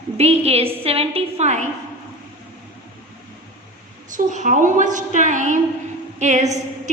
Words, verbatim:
B is seventy-five. So how much time is